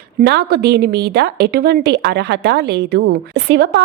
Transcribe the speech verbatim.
నాకు దీని మీద ఎటువంటి అర్హత లేదు. శివపా